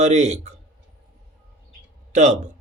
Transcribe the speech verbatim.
एक, तब